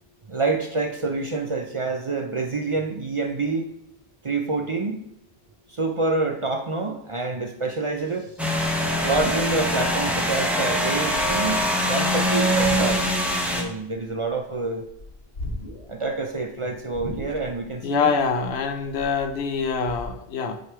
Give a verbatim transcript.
Light strike solutions such as uh, Brazilian E M B three fourteen, Super Tocno, and specialized watering uh, platforms such as uh, A H P one thirty Hexal. And there is a lot of uh, attacker side flags over here, and we can Yeah, see. yeah, and uh, the uh, yeah.